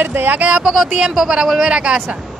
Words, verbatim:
Ya queda poco tiempo para volver a casa.